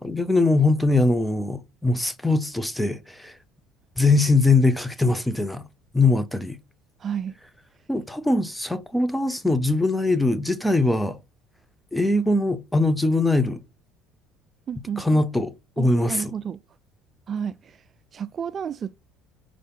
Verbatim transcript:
逆にもう本当にあの、もうスポーツとして全身全霊かけてますみたいなのもあったり、はい。でも多分社交ダンスのジュブナイル自体は英語のあのジュブナイルうんうん。かなと思いあ、ます。なるほど。はい。社交ダンスっ